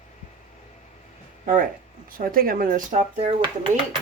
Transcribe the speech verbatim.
All right, so I think I'm going to stop there with the meat.